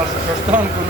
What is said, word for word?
Нашу каштанку.